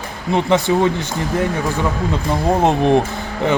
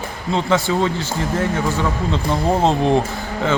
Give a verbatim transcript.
Ну, от на сьогоднішній день розрахунок на голову